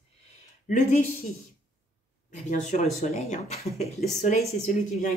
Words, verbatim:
Le défi, bien sûr le soleil. Hein. Le soleil, c'est celui qui vient